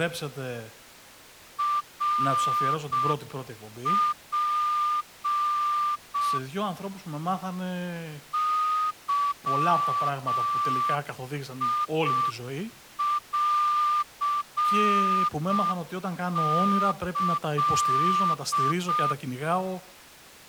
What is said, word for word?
Επιτρέψτε να τους αφιερώσω την πρώτη πρώτη εκπομπή σε δύο ανθρώπους που με μάθανε πολλά από τα πράγματα που τελικά καθοδήγησαν όλη μου τη ζωή και που με έμαθαν ότι όταν κάνω όνειρα πρέπει να τα υποστηρίζω, να τα στηρίζω και να τα κυνηγάω